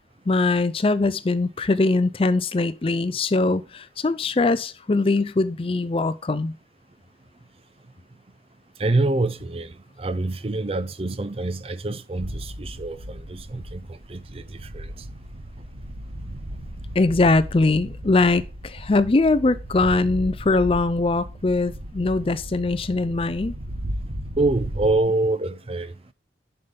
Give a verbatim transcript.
My job has been pretty intense lately, so some stress relief would be welcome. I know what you mean. I've been feeling that too. Sometimes I just want to switch off and do something completely different. Exactly. Like, have you ever gone for a long walk with no destination in mind? Oh, all the time.